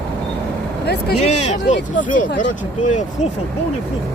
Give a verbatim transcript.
Ви скажіть, Ні, що ви від хлопців хочете? Коротше, то є фуфл, повний фуфл.